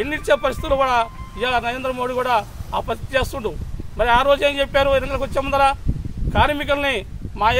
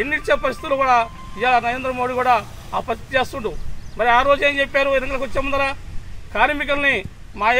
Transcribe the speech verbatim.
ఎన్నిచ్చే పరిస్థితులు కూడా ఇవాళ నరేంద్ర మోడీ కూడా ఆ పరిస్థితి చేస్తుండు. మరి ఆ రోజు ఏం చెప్పారు? ఎన్నికలకు వచ్చే ముందర కార్మికుల్ని మా